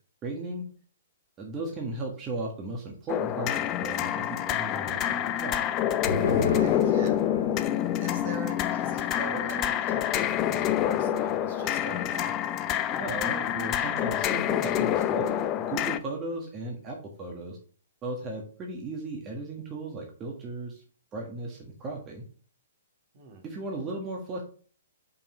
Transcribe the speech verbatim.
straightening, uh, those can help show off the most important parts of the Google Photos and Apple Photos both have pretty easy editing tools like filters, brightness, and cropping. Hmm. If you want a little more flex